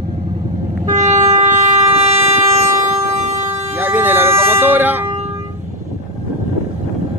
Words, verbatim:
Ya viene la locomotora.